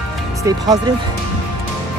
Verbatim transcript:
Stay positive.